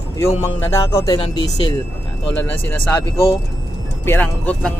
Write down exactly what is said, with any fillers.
yung mangnanakaw tayo ng diesel. Tulad ng sinasabi ko, piranggot lang